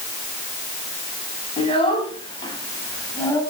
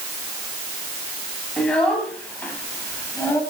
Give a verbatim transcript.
Hello? Hello?